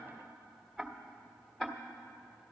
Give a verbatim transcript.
(no speech)